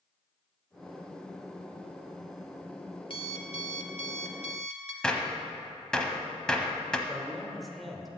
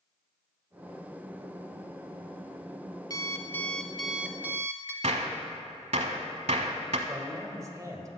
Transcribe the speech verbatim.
The alarm is set.